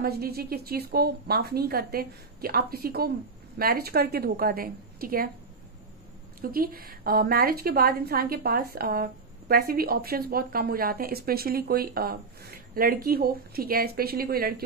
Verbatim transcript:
समझ लीजिए कि इस चीज को माफ नहीं करते कि आप किसी को मैरिज करके धोखा दें, ठीक है, क्योंकि मैरिज के बाद इंसान के पास आ, वैसे भी ऑप्शंस बहुत कम हो जाते हैं, स्पेशली कोई आ, लड़की हो, ठीक है, स्पेशली कोई लड़की